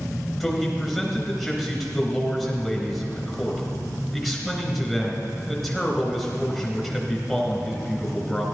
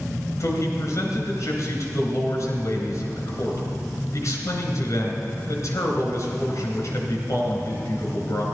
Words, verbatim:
So he presented the gypsy to the lords and ladies of the court, explaining to them the terrible misfortune which had befallen his beautiful bride.